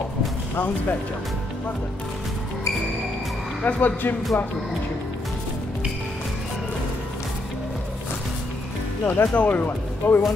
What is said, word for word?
How long's back jump? That's what gym class would teach you. No, that's not what we want. What we want